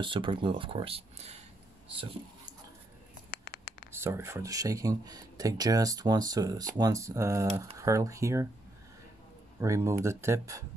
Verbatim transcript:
super glue, of course. So, sorry for the shaking. Take just one, one uh, curl here, remove the tip,